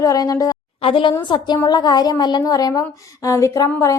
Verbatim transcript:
പറയുന്നുണ്ട് അതിലൊന്നും സത്യമുള്ള കാര്യമല്ലെന്ന് പറയുമ്പം വിക്രം പറയുന്നു